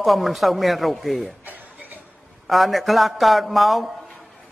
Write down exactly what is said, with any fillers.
ก็มันเศร้าเมียนโรกีอ่าเนี่ยคลาการเมา